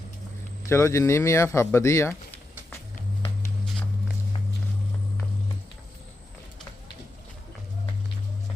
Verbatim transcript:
ਚਲੋ ਜਿੰਨੀ ਵੀ ਆ ਫੱਬਦੀ ਆ।